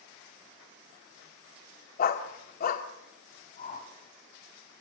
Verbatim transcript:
(no speech)